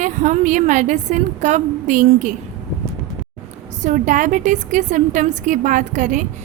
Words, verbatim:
हम ये मेडिसिन कब देंगे। सो डायबिटीज़ के सिम्टम्स की बात करें